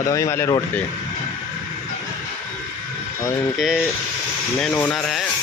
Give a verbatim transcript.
भदोही वाले रोड पे, और इनके मेन ओनर है